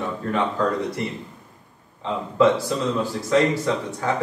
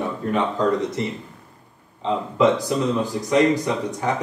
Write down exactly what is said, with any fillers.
you're not part of the team. Um, but some of the most exciting stuff that's happened